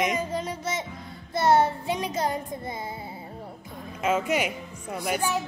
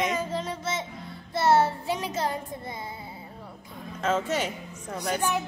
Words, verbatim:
We're gonna put the vinegar into the volcano. Okay, so let's.